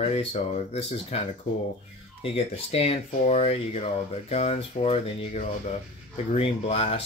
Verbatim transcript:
Already, so this is kind of cool. You get the stand for it, you get all the guns for it, then you get all the, the green blast